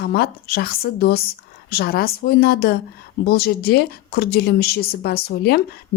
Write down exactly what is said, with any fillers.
Самат жақсы дос. Жарас ойнады. Бұл жерде күрделі мүшесі бар сөйлем